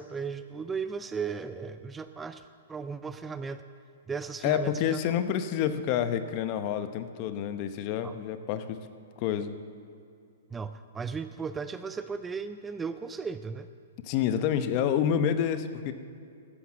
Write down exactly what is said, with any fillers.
aprende tudo, aí você já parte para alguma ferramenta dessas É, ferramentas que porque já você não precisa ficar recriando a roda o tempo todo, né? Daí você já, já parte para coisa. não. Mas o importante é você poder entender o conceito, né? Sim, exatamente. É, o meu medo é esse, porque